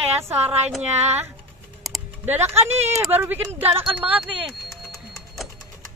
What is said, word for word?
Ya suaranya. Dadakan nih, baru bikin dadakan banget nih.